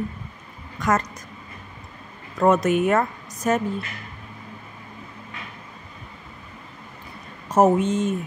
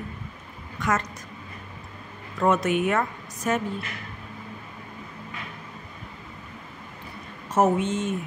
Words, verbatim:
قرض رضيع سمين قوي